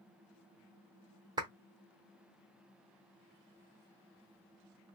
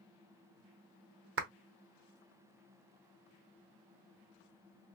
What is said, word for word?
(no speech)